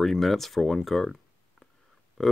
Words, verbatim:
Three minutes for one card.